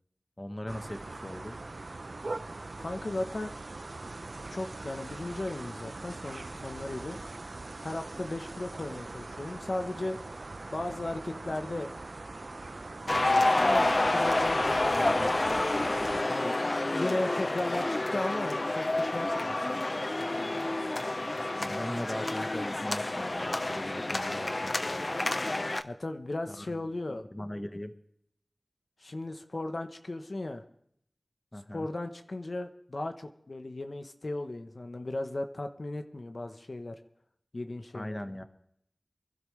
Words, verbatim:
Onlara nasıl etkisi oldu? Kanka zaten çok yani birinci ayımız zaten son, sonlarıydı. Her hafta beş kilo koymaya çalışıyorum. Sadece bazı hareketlerde yine tekrarlar çıktı ama çok düşmez. Ya tabii biraz yani, şey oluyor. Bana gireyim. Şimdi spordan çıkıyorsun ya. Aha. Spordan çıkınca daha çok böyle yeme isteği oluyor insandan. Biraz daha tatmin etmiyor bazı şeyler. Yediğin şeyler. Aynen ya.